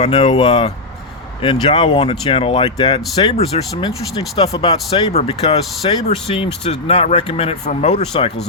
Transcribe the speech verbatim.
I know uh, in Jawa on a channel like that. And Sabres, there's some interesting stuff about Sabre because Sabre seems to not recommend it for motorcycles